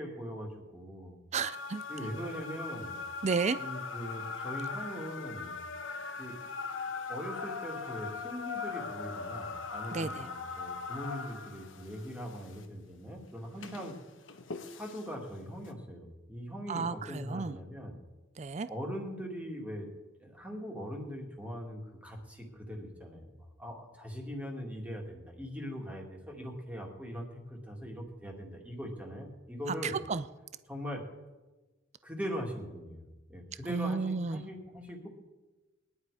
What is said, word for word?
보여가지고 이게 왜 그러냐면 네. 그 그 저희 형은 그 어렸을 때부터 왜 친지들이 모이거나 아니면 네네. 뭐 부모님들끼리 그 얘기를 하거나 이래야 되잖아요. 저는 항상 사두가 저희 형이었어요. 이 형이 아 어떤 그래요? 사람이냐면 네. 어른들이 왜 한국 어른들이 좋아하는 그 가치 그대로 있잖아요. 막 '아 자식이면은 이래야 된다. 이 길로 가야 돼서 이렇게 해 갖고 이런 태클 타서 이렇게 돼야 된다.' 이거 있잖아요. 아 이거를 표본. 정말 그대로 하시는 분이에요. 예 그대로 하시 어. 하시 하시고